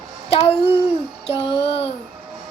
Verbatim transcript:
เจอเจอ